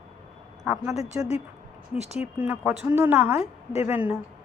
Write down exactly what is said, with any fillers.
আপনাদের যদি মিষ্টি না পছন্দ না হয় দেবেন না।